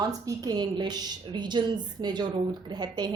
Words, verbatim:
non speaking English regions में जो लोग रहते हैं